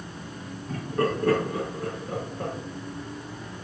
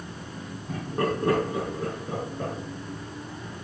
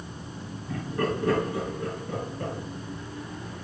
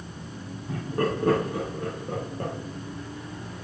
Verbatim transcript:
(no speech)